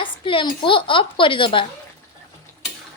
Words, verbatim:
Gas flame को of कर दबा।